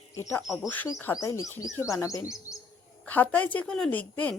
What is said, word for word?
এটা অবশ্যই খাতায় লিখে লিখে বানাবেন। খাতায় যেগুলো লিখবেন